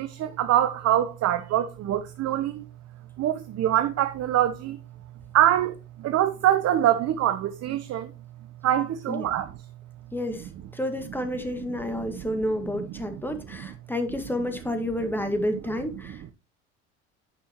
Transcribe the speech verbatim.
Conversation about how chatbots work slowly, moves beyond technology, and it was such a lovely conversation. Thank you so Yeah. much. Yes, through this conversation, I also know about chatbots. Thank you so much for your valuable time.